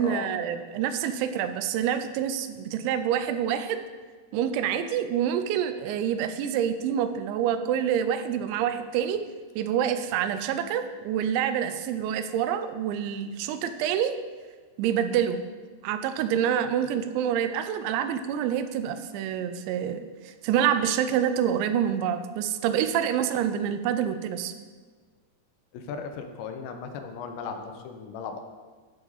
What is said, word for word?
آه، نفس الفكرة، بس لعبة التنس بتتلعب واحد وواحد، ممكن عادي، وممكن آه، يبقى فيه زي تيم اب، اللي هو كل واحد يبقى معاه واحد تاني بيبقى واقف على الشبكة، واللاعب الأساسي بيبقى واقف ورا، والشوط التاني بيبدله. أعتقد إنها ممكن تكون قريب. أغلب ألعاب الكورة اللي هي بتبقى في في في ملعب بالشكل ده بتبقى قريبة من بعض. بس طب إيه الفرق مثلا بين البادل والتنس؟ الفرق في القوانين عامة ونوع الملعب نفسه، الملعب